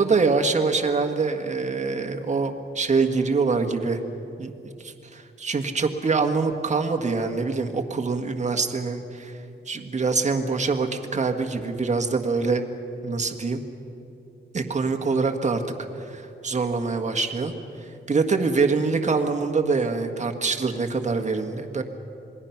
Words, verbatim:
Burada da yavaş yavaş herhalde e, o şeye giriyorlar gibi. Çünkü çok bir anlamı kalmadı yani ne bileyim okulun, üniversitenin biraz hem boşa vakit kaybı gibi biraz da böyle nasıl diyeyim ekonomik olarak da artık zorlamaya başlıyor. Bir de tabii verimlilik anlamında da yani tartışılır ne kadar verimli. Ben